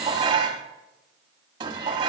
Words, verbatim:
(no speech)